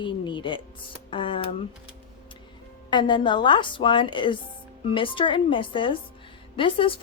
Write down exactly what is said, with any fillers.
we need it. Um, and then the last one is Mister and Missus This is